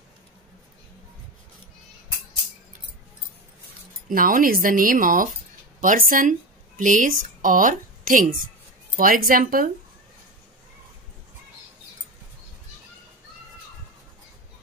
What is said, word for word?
Noun is the name of person, place or things. For example,